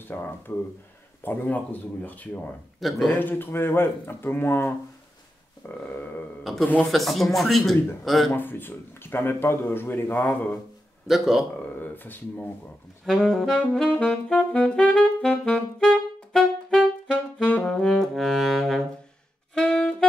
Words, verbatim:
C'était un peu, probablement à cause de l'ouverture. Ouais. Mais je l'ai trouvé ouais, un peu moins... Euh, un peu moins facile, un peu moins fluide. fluide, ouais. un peu moins fluide qui ne permet pas de jouer les graves D'accord. Euh, facilement. Quoi, comme ça.